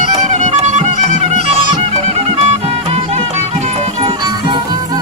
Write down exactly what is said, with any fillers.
(no speech)